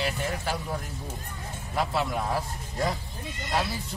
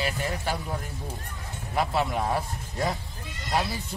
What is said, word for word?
S R tahun dua ribu delapan belas ya, kami